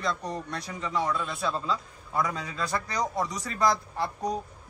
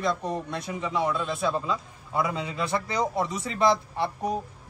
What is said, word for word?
आपको मेंशन करना ऑर्डर, वैसे आप अपना ऑर्डर मेंशन कर सकते हो। और दूसरी बात, आपको